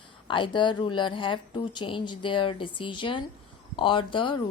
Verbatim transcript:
Either ruler have to change their decision or the